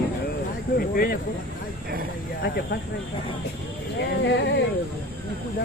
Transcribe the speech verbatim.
Videonya, Pak. Aja pas.